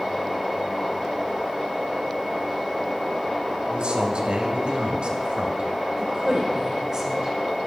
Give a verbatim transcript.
The song today with the arms up front. Could it be?